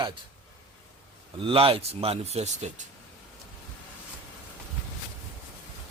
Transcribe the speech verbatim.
light manifested.